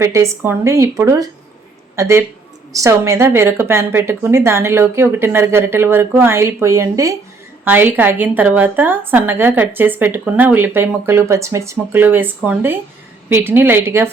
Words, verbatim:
పెట్టేసుకోండి. ఇప్పుడు అదే స్టవ్ మీద వేరొక ప్యాన్ పెట్టుకుని దానిలోకి ఒకటిన్నర గరిటెల వరకు ఆయిల్ పోయండి. ఆయిల్ కాగిన తర్వాత సన్నగా కట్ చేసి పెట్టుకున్న ఉల్లిపాయ ముక్కలు, పచ్చిమిర్చి ముక్కలు వేసుకోండి. వీటిని లైట్గా